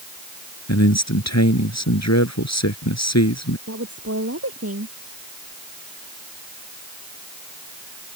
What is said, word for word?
An instantaneous and dreadful sickness seized me. That would spoil everything.